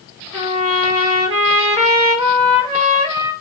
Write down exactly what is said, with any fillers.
(no speech)